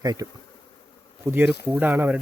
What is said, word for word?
കയറ്റും. പുതിയൊരു കൂടാണ് അവരുടെ